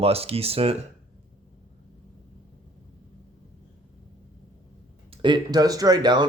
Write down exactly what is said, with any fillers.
musky scent. It does dry down